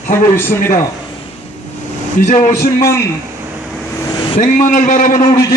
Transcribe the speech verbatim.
하고 있습니다. 이제 오십만, 백만을 바라보는 우리